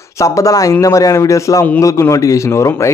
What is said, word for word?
So அப்போ தான் நான் இந்த மாதிரியான வீடியோஸ்லாம் உங்களுக்கு நோட்டிஃபிகேஷன் வரும்.